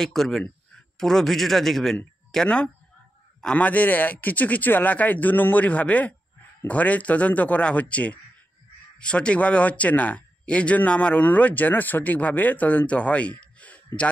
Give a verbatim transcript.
Like করবেন, পুরো ভিডিওটা দেখবেন। কেন আমাদের কিছু কিছু এলাকায় দু নম্বরইভাবে ঘরে তদন্ত করা হচ্ছে, সঠিকভাবে হচ্ছে না। এই জন্য আমার অনুরোধ যেন সঠিকভাবে তদন্ত হয়।